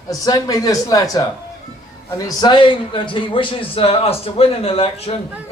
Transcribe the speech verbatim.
has sent me this letter, and it's saying that he wishes uh, us to win an election